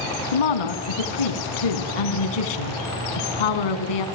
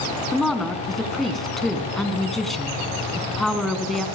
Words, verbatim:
The monarch is a priest too, and a magician, with power over the